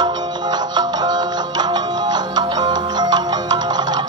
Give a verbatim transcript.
(no speech)